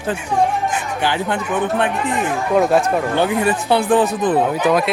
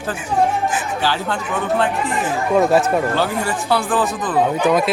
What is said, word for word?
কাজ ফাজ করুক না কি করো, কাজ করো, ব্লগিং রেসপন্স দেবো শুধু আমি তোমাকে।